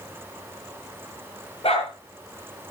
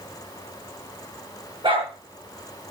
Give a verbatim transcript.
(no speech)